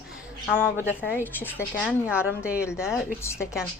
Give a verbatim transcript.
Ama bu dəfə iki stəkan yarım deyil də, üç stəkan